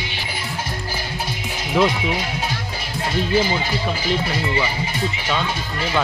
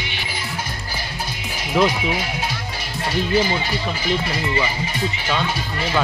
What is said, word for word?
दोस्तों अभी ये मूर्ति कंप्लीट नहीं हुआ है, कुछ काम इसमें बाकी